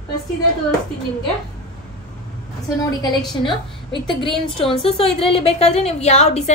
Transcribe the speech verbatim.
First ಇದೆ ತೋರಿಸ್ತೀನಿ ನಿಮ್ಗೆ. ಸೊ ನೋಡಿ collection with green stones. So ಇದರಲ್ಲಿ ಬೇಕಾದ್ರೆ ನೀವು ಯಾವ ಡಿಸೈನ್